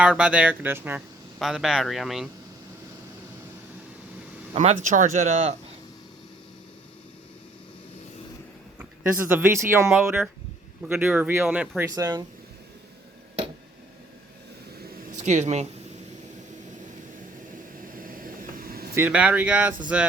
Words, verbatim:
Powered by the air conditioner. By the battery, I mean. I'm going to have to charge that up. This is the V C O motor. We're going to do a review on it pretty soon. Excuse me. See the battery, guys? Is that